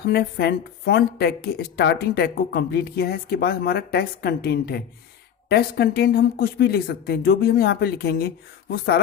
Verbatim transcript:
हमने font tag के starting tag को कंप्लीट किया है। इसके बाद हमारा टेक्स्ट कंटेंट है। टेक्स्ट कंटेंट हम कुछ भी लिख सकते हैं, जो भी हम यहाँ पे लिखेंगे वो सारा